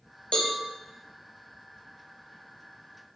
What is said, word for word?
(no speech)